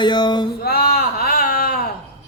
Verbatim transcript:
स्वाहा